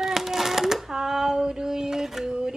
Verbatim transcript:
How do you do